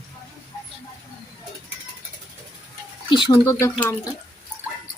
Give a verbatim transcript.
কি সুন্দর দেখো আমটা।